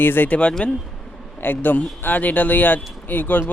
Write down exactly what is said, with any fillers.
নিয়ে যাইতে পারবেন একদম। আর এটা লইয়া ই করবো